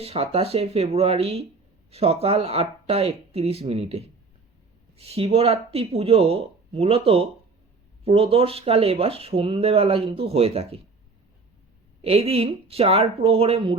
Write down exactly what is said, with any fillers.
সাতাশে ফেব্রুয়ারি সকাল আটটা একত্রিশ মিনিটে। শিবরাত্রি পুজো মূলত প্রদোষকালে বা সন্ধেবেলা কিন্তু হয়ে থাকে। এই দিন চার প্রহরে